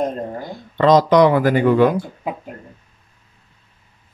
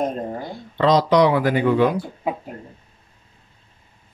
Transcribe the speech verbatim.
Rata ngoten niku, Kang. Cepet.